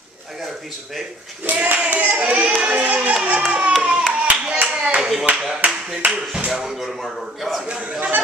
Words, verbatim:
I got a piece of paper. Yay! Yay! Oh, do you want that piece of paper, or should that one go to Margot or God?